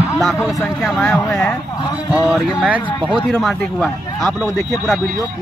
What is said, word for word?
लाखों की संख्या में आए हुए हैं और ये मैच बहुत ही रोमांटिक हुआ है। आप लोग देखिए पूरा वीडियो।